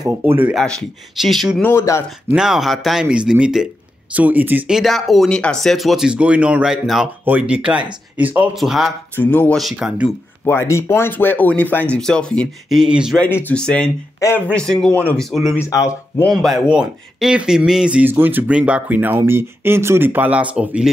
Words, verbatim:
of Olori Ashley. She should know that now her time is limited. So it is either Ooni accepts what is going on right now or it declines. It's up to her to know what she can do. But at the point where Ooni finds himself in, he is ready to send every single one of his Oloris out one by one, if it means he is going to bring back Queen Naomi into the palace of Ile.